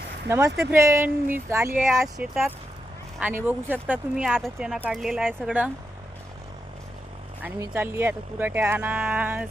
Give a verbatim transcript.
नमस्ते friend, मी आली आहे आज शेतात आणि बघू शकता तुम्ही आता चणा काढलेला आहे सगळं आणि मी चालली आहे आता कुराट्या आणा